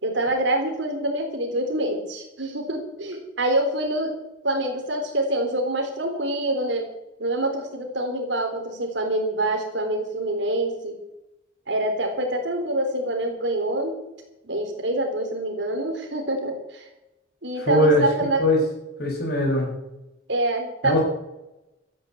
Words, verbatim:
Eu tava grávida, inclusive, da minha filha, de oito meses. Aí eu fui no Flamengo Santos, que assim, é um jogo mais tranquilo, né? Não é uma torcida tão rival quanto assim, Flamengo Vasco, Flamengo Fluminense. Aí era até, foi até tranquilo, assim, o Flamengo ganhou, ganhou de três a dois, se não me engano. E tava Foi, acho que na... foi, foi isso mesmo. É, tava...